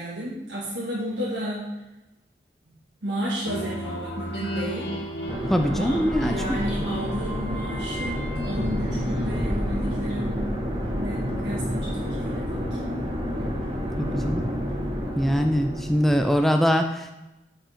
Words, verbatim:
geldim. Aslında burada da maaşla zevk almak değil. Tabii canım ya. Yani aldığım maaşı onun gücünü ve yanındakilerin kıyaslayınca Türkiye'yle tabii ki. Tabii canım. Yani şimdi orada